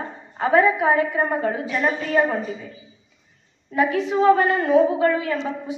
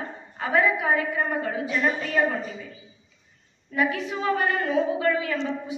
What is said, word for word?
ಅವರ ಕಾರ್ಯಕ್ರಮಗಳು ಜನಪ್ರಿಯಗೊಂಡಿವೆ. ನಗಿಸುವವನ ನೋವುಗಳು ಎಂಬ